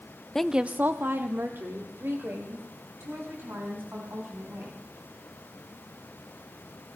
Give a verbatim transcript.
Then give sulfide of mercury, three grains, two or three times on alternate way.